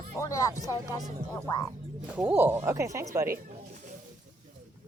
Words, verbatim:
fold it up so it doesn't get wet. Cool. Okay, thanks, buddy.